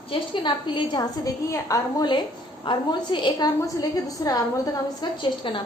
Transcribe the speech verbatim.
chest के नाप के लिए जहाँ से देखिए आर्मोल है, आर्मोल से एक आर्मोल से लेकर दूसरे आर्मोल तक हम इसका चेस्ट का नाप